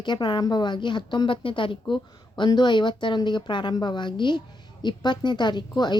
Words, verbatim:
ಪ್ರಾರಂಭವಾಗಿ ಹತ್ತೊಂಬತ್ತನೇ ತಾರೀಕು ಒಂದು ಐವತ್ತರೊಂದಿಗೆ ಪ್ರಾರಂಭವಾಗಿ ಇಪ್ಪತ್ತನೇ ತಾರೀಕು